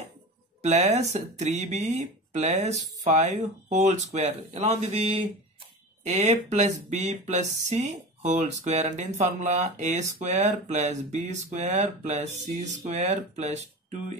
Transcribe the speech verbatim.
plus three b plus five whole square. ఎలా ఉంది ఇది? a plus b plus c whole square అంటే ఏంటి formula? a square plus b square plus c square plus two